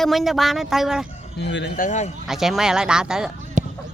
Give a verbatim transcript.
mình là ba nó tới rồi. Ừ, đừng tới thôi. À chạy mấy lại đã tới.